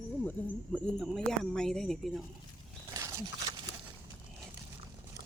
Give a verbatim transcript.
มืออื่นมืออื่นต้องมายามไม่ได้เนี่ยพี่น้อง